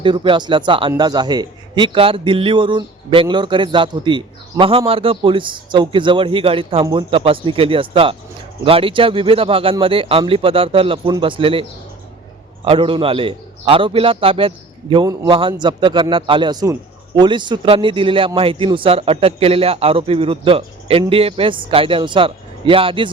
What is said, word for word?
कोटी रुपये असल्याचा अंदाज आहे। ही कार दिल्लीवरून बेंगलोरकडे जात होती। महामार्ग पोलीस चौकीजवळ ही गाडी थांबवून तपासणी केली असता गाडीच्या विविध भागांमध्ये अंमली पदार्थ लपून बसलेले आढळून आले। आरोपीला ताब्यात घेऊन वाहन जप्त करण्यात आले असून पोलीस सूत्रांनी दिलेल्या माहितीनुसार अटक केलेल्या आरोपी विरुद्ध एन डी एफ एस कायद्यानुसार याआधीच